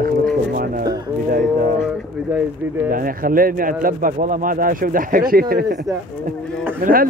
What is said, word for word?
اخلطكم معنا بداية بداية بداية يعني خليني اتلبك والله ما ادري شو بدي احكي من هلا